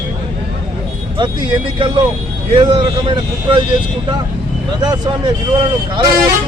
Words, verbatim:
ప్రతి ఎన్నికల్లో ఏదో రకమైన కుట్రలు చేసుకుంటా ప్రజాస్వామ్య విలువలను కాలరాస్తూ